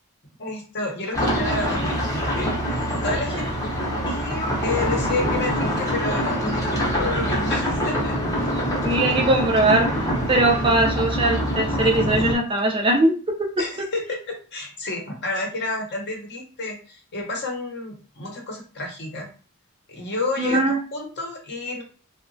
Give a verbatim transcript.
Esto, yo lo encontraba horrible. Toda la gente aquí eh, decía que era rica, pero no estoy segura. Sí, hay que comprobar, pero pasó ya el tercer episodio, yo ya estaba llorando. Sí, la verdad es que era bastante triste. Eh, pasan muchas cosas trágicas. Yo llegué hasta un punto y